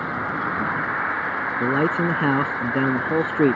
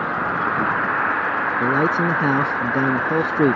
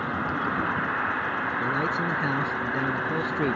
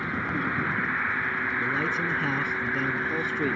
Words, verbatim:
The lights in the house and down the whole street.